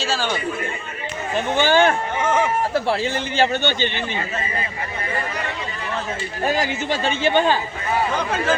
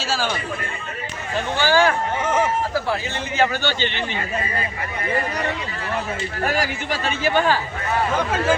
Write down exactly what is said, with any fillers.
તો ભાડી લઈ લીધી આપણે તો છે બીજું પણ થઈ ગયા